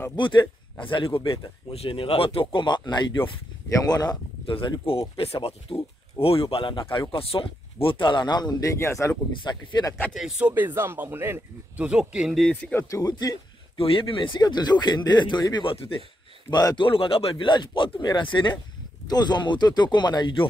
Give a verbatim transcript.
bute azali ko beta mon général bato koma na idiof yango na tozali ko pesa bato tu oyo balanda kayoka son botala nanu ndenge azali ko misacrifier na kati ya isobe zamba munene tozo kende sika tuuti to yebi mesika tozo kende to yebi bato te ba to lokaka ba village pour tout me renseigner tozo moto to koma na idio